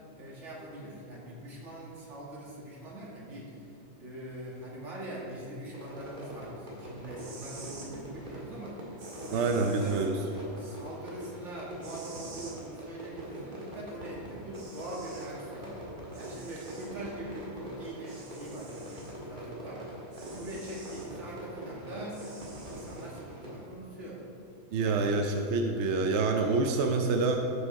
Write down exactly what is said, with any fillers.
e, şey yapabilir. Yani bir düşman saldırısı, düşman derken bir e, hani var ya bizim düşmanlarımız var. Şimdi bilmiyoruz ama aynen bilmiyoruz. Saldırısına muhatap olduğunu söylediğimizde ben oraya doğal bir reaksiyon. Yani şimdi Kürtler gibi iyi bir şey var. Buraya çektiğimizde arka planda insanlar sıkıntını tutuyor. Ya ya şaka gibi ya. Yani oysa mesela